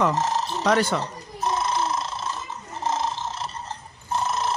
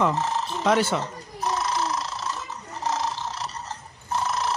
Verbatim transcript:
Paris.